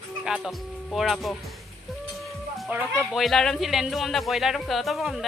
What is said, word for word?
Kato, pora po. Pora ko boiler ram si lendu amda boiler ram kato po amda.